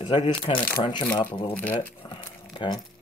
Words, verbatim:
is I just kind of crunch them up a little bit, okay?